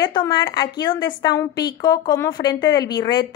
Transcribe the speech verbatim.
Voy a tomar aquí donde está un pico como frente del birrete